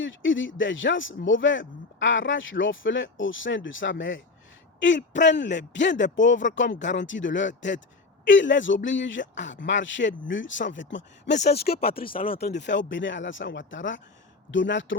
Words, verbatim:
Il dit, des gens mauvais arrachent l'orphelin au sein de sa mère. Ils prennent les biens des pauvres comme garantie de leur tête. Ils les obligent à marcher nus sans vêtements. Mais c'est ce que Patrice Talon est en train de faire au Bénin, Alassane Ouattara, Donald Trump.